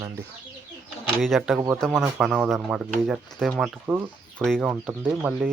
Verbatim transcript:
అండి. గ్రీజ్ ఎట్టకపోతే మనకు పని అవ్వదు అనమాట. గ్రీజ్ ఎట్టితే మటుకు ఫ్రీగా ఉంటుంది. మళ్ళీ